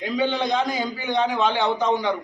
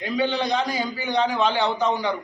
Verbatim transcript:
ఎమ్మెల్యేలు కానీ ఎంపీలు కానీ వాళ్ళే అవుతా ఉన్నారు.